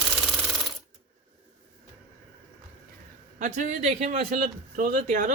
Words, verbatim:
अच्छा ये देखें माशाल्लाह रोज़ा तैयार